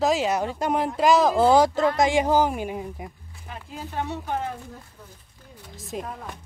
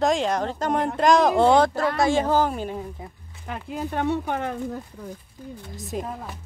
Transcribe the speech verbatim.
Estoy, ahorita hemos entrado a otro callejón, miren gente. Aquí entramos para nuestro destino. Sí.